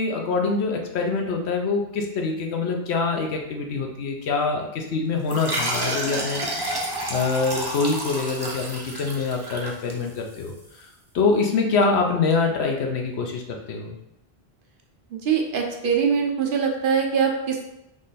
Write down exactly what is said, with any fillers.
According जो experiment होता है वो किस तरीके का मतलब क्या एक एक्टिविटी होती है? क्या किस चीज़ में होना चाहिए? अगर जैसे अ, रसोई को लेकर जैसे अपने किचन में आप क्या एक्सपेरिमेंट करते हो, तो इसमें क्या आप नया ट्राई करने की कोशिश करते हो? जी, एक्सपेरिमेंट मुझे लगता है कि आप किस